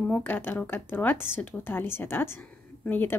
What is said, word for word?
ሞቃጠሮ ቀጥሯት ስጦታ ሊሰጣት